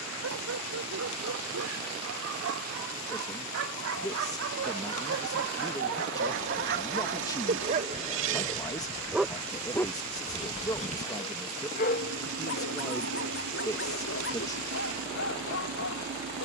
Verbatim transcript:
Listen, this, the magnificent leading capture, not achieved. Likewise, after every successful throw described in this book, he inscribed this, the